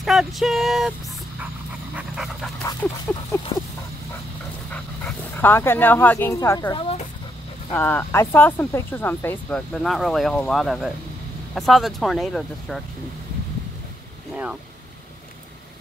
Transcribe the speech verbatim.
Got chips. Tonka, no hugging Tucker. Uh, I saw some pictures on Facebook, but not really a whole lot of it. I saw the tornado destruction. Yeah.